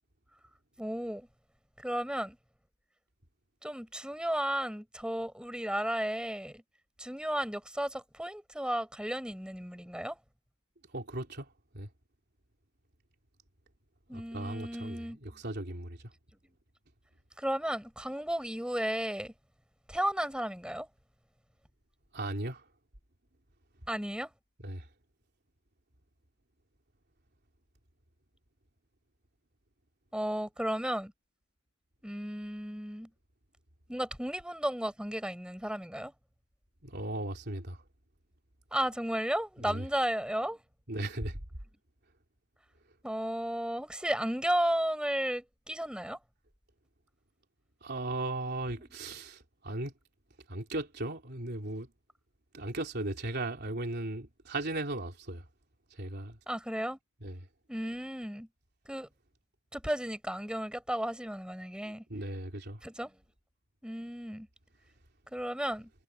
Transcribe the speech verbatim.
오, 그러면 좀 중요한 저 우리나라의 중요한 역사적 포인트와 관련이 있는 인물인가요? 어, 그렇죠. 네. 아까 한 것처럼 네, 음, 역사적 인물이죠. 그러면 광복 이후에 태어난 사람인가요? 아니요. 아니에요? 네. 어, 그러면, 음, 뭔가 독립운동과 관계가 있는 사람인가요? 어, 맞습니다. 아, 정말요? 네. 남자예요? 네. 어, 혹시 안경을 끼셨나요? 아, 안, 안 꼈죠? 근데 뭐, 안 꼈어요. 네, 제가 알고 있는 사진에서는 없어요. 제가, 아, 그래요? 네. 음, 그, 좁혀지니까 안경을 꼈다고 하시면 만약에, 네, 그죠. 그죠? 음, 그러면